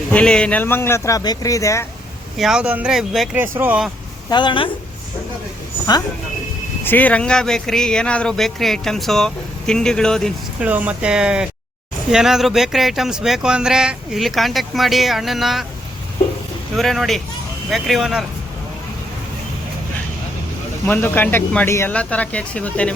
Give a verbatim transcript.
ಇಲ್ಲಿ ನೆಲಮಂಗಲ ಹತ್ರ ಬೇಕ್ರಿ ಇದೆ. ಯಾವುದು ಅಂದರೆ ಬೇಕ್ರಿ ಹೆಸರು ಯಾವುದಣ್ಣ? ಹಾಂ, ಶ್ರೀರಂಗ ಬೇಕ್ರಿ. ಏನಾದರೂ ಬೇಕ್ರಿ ಐಟಮ್ಸು, ತಿಂಡಿಗಳು, ದಿನಸುಗಳು ಮತ್ತು ಏನಾದರೂ ಬೇಕ್ರಿ ಐಟಮ್ಸ್ ಬೇಕು ಅಂದರೆ ಇಲ್ಲಿ ಕಾಂಟ್ಯಾಕ್ಟ್ ಮಾಡಿ ಅಣ್ಣನ. ಇವರೇ ನೋಡಿ ಬೇಕ್ರಿ ಓನರ್. ಬಂದು ಕಾಂಟ್ಯಾಕ್ಟ್ ಮಾಡಿ, ಎಲ್ಲ ಥರ ಕೇಕ್ ಸಿಗುತ್ತೆ ನಿಮಗೆ.